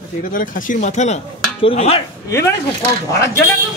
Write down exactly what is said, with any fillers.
এটা তাহলে খাসির মাথা না চর্বি এবারে ধরার জন্য